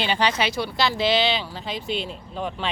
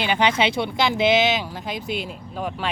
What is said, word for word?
นี่นะคะใช้ชนก้านแดงนะคะ เอฟ ซี นี่หลอดใหม่